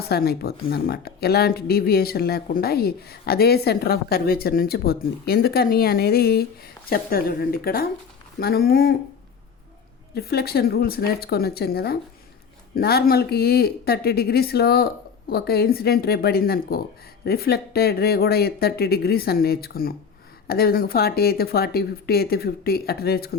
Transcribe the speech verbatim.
ఆసాన్ అయిపోతుంది అనమాట. ఎలాంటి డీవియేషన్ లేకుండా అదే సెంటర్ ఆఫ్ కర్వేచర్ నుంచి పోతుంది. ఎందుకని అనేది చెప్తా చూడండి. ఇక్కడ మనము రిఫ్లెక్షన్ రూల్స్ నేర్చుకొని వచ్చాం కదా. నార్మల్కి థర్టీ డిగ్రీస్లో ఒక ఇన్సిడెంట్ రే పడింది అనుకో, రిఫ్లెక్టెడ్ రే కూడా థర్టీ డిగ్రీస్ అని నేర్చుకున్నాం. అదేవిధంగా ఫార్టీ అయితే ఫార్టీ, ఫిఫ్టీ అయితే ఫిఫ్టీ అట్లా నేర్చుకున్నాం.